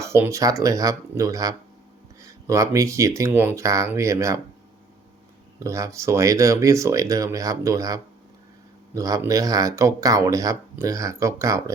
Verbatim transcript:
คมชัดเลยครับดูครับดูครับมีขีดที่งวงช้างพี่เห็นไหมครับดูครับสวยเดิมพี่สวยเดิมเลยครับดูครับดูครับเนื้อหาเก่าๆเลยครับเนื้อหาเก่าๆเลย